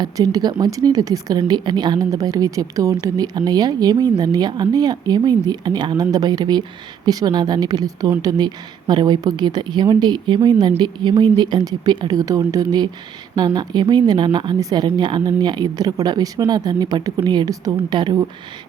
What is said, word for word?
అర్జెంటుగా మంచినీళ్ళు తీసుకురండి అని ఆనందభైరవి చెప్తూ ఉంటుంది. అన్నయ్య ఏమైంది అన్నయ్య అన్నయ్య ఏమైంది అని ఆనందభైరవి విశ్వనాథాన్ని పిలుస్తూ ఉంటుంది. మరోవైపు గీత ఏమండి ఏమైందండి ఏమైంది అని చెప్పి అడుగుతూ ఉంటుంది. నాన్న ఏమైంది నాన్న అని శరణ్య అనన్య ఇద్దరు కూడా విశ్వనాథాన్ని పట్టుకుని ఏడుస్తూ ఉంటారు.